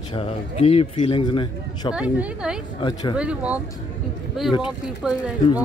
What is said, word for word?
अच्छा की फीलिंग्स ने शॉपिंग अच्छा really warm, very warm people and